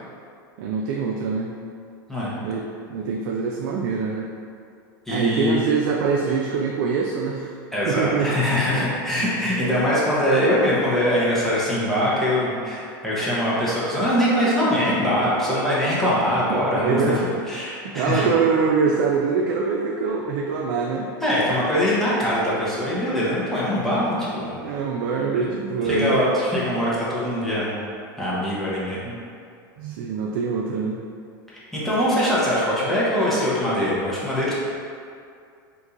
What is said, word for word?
não tem outra, né? É. Daí, daí tem que fazer dessa maneira, né? É, e tem às vezes aparece gente que eu nem conheço, né? Exato. Ainda mais quando é, eu mesmo, quando é aniversário assim em bar, que eu, eu chamo a pessoa, a pessoa, não, nem mais não é em bar, a pessoa não vai nem reclamar agora. Fala que é o aniversário dele, que eu não vai reclamar, né? É, que é uma coisa na cara da pessoa e beleza, não põe num bar, tipo. É um bar, tipo. Chega lá, chega uma hora que tá todo mundo já amigo ali mesmo. Sim, não tem outra, né? Então vamos fechar, você acha, o Outback ou esse outro Madeiro? Acho que o Madeiro